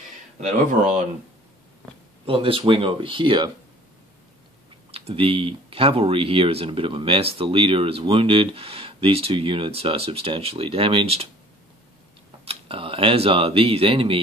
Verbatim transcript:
And then over on, on this wing over here, the cavalry here is in a bit of a mess. The leader is wounded. These two units are substantially damaged, uh, as are these enemy